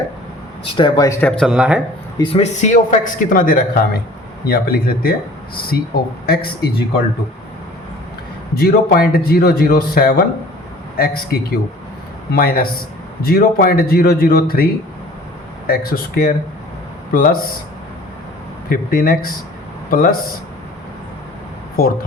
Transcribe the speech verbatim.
Step by step चलना है। इसमें सी ऑफ एक्स कितना दे रखा है हमें, यहाँ पे लिख लेते हैं सी of x is equal to zero point zero zero seven x की cube minus zero point zero zero three x square plus fifteen x plus four